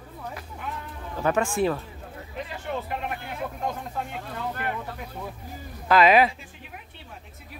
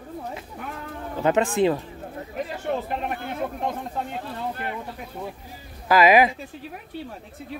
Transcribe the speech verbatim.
Vai pra cima. Esse cachorro, os caras da maquininha não tá usando essa minha aqui não, que é outra pessoa. Ah, é? Tem que se divertir, mano. Tem que se divertir.